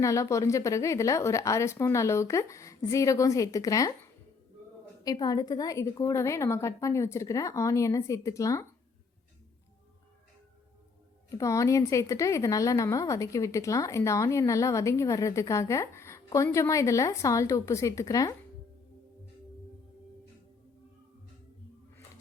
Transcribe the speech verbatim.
நல்லா பொரிஞ்ச பிறகு இதில் ஒரு அரை ஸ்பூன் அளவுக்கு ஜீரகம் சேர்த்துக்கிறேன். இப்போ அடுத்ததாக இது கூடவே நம்ம கட் பண்ணி வச்சுருக்கிற ஆனியனை சேர்த்துக்கலாம். இப்போ ஆனியன் சேர்த்துட்டு இதை நல்லா நம்ம வதக்கி விட்டுக்கலாம். இந்த ஆனியன் நல்லா வதங்கி வர்றதுக்காக கொஞ்சமாக இதில் சால்ட் உப்பு சேர்த்துக்கிறேன்.